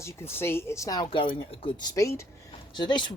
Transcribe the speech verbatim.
As you can see, it's now going at a good speed. So this